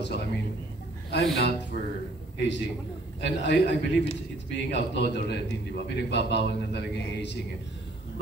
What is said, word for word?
So I mean, I'm not for hazing. And I, I believe it's, it's being outlawed already, di ba? Pinagbabawal na talaga yung hazing eh.